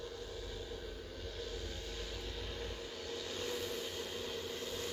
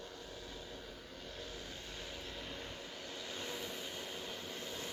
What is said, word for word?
(no speech)